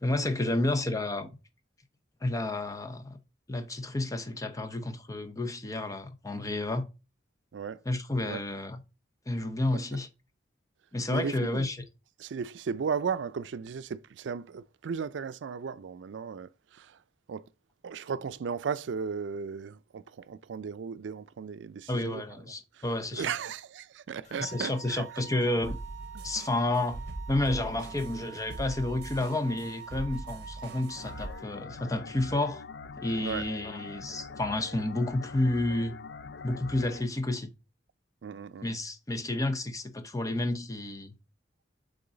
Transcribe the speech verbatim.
Mais moi, celle que j'aime bien, c'est la, la, la petite russe, là, celle qui a perdu contre Goff hier, là, Andreeva. Ouais. Là, je trouve Ouais. elle, elle joue bien aussi. Mais c'est Mais vrai les que, ouais, filles, je sais. c'est les filles, c'est beau à voir, hein. Comme je te disais, c'est plus, c'est un peu plus intéressant à voir. Bon, maintenant, euh, on- je crois qu'on se met en face, euh, on prend, on prend des, ro- des- on prend des, des Ah oui, ciseaux. ouais, là, c'est ouais, ouais, c'est sûr. C'est sûr, c'est sûr. Parce que, enfin, même là, j'ai remarqué, bon, j'a- j'avais pas assez de recul avant, mais quand même, enfin, on se rend compte que ça tape, euh, ça tape plus fort. Ouais. Et, enfin, elles sont beaucoup plus, beaucoup plus athlétiques aussi. Mm, mm, mm. Mais, c- mais ce qui est bien, c'est que c'est pas toujours les mêmes qui,